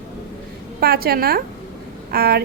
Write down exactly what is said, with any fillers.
পাঁচ আনা আর